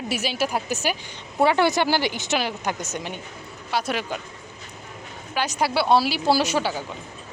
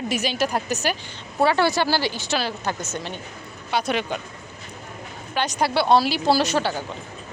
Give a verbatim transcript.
ডিজাইনটা থাকতেছে পুরাটা হচ্ছে আপনার স্টোনের থাকতেছে মানে পাথরের করা। প্রাইস থাকবে অনলি পনেরোশো টাকা করে।